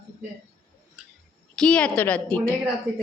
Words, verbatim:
কি এত রাত্রিতে?